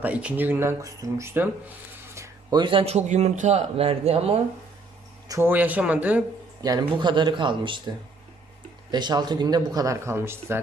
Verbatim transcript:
İkinci günden kusturmuştum. O yüzden çok yumurta verdi ama çoğu yaşamadı. Yani bu kadarı kalmıştı. beş altı günde bu kadar kalmıştı zaten.